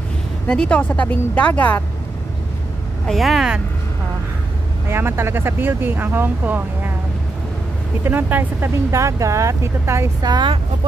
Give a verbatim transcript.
Nandito ako sa tabing dagat. Ayan. Uh, mayaman talaga sa building ang Hong Kong. Ayan. Dito naman tayo sa tabing dagat. Dito tayo sa